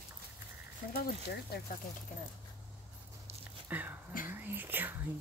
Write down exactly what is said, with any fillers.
Look at all the dirt they're fucking kicking up. Oh my god.